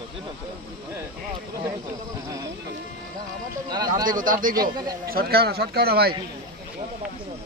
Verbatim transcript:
তার দেখো তার দেখো শর্ট খাও না শর্ট খাও না ভাই।